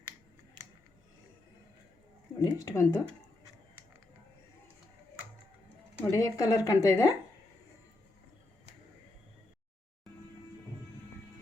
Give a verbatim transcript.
ನೋಡಿ ಎಷ್ಟು ಬಂತು ನೋಡಿ, ಹೇಗೆ ಕಲರ್ ಕಾಣ್ತಾ ಇದೆ.